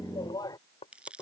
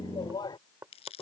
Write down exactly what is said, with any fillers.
(no speech)